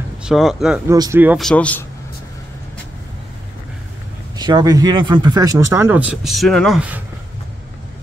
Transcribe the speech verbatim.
So that, those three officers shall be hearing from professional standards soon enough.